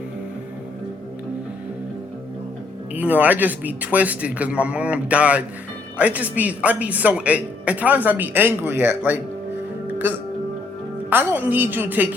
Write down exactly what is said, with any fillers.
You know, I just be twisted because my mom died. I just be, I be so, at times I be angry at, like, because I don't need you to take